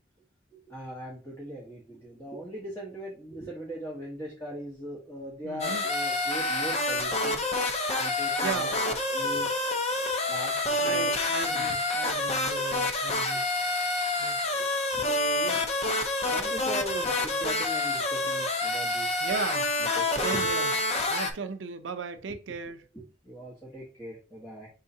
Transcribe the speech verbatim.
Uh, I'm totally agreed with you. The only disadvantage disadvantage of vintage car is uh, uh, they are uh, create more pollution compared to Yeah, uh, new cars. I So I agree. I agree. You're right. I agree. Yeah. so yeah, thank you for chit chatting and discussing about these Yeah. vintage Same cars. here. Nice talking to you. Bye bye. Take care. You also take care. Bye bye.